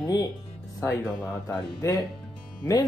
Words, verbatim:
にサイドのあたりで面